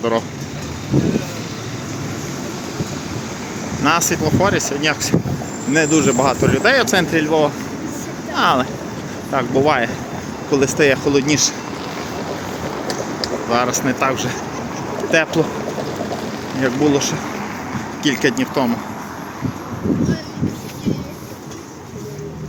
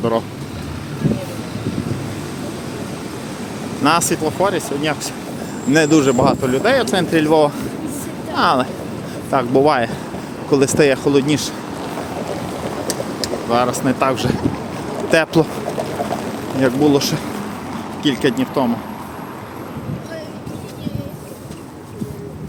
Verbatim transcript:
Дорога. На світлофорі сьогодні не дуже багато людей у центрі Львова, але так буває, коли стає холодніше. Зараз не так вже тепло, як було ще кілька днів тому.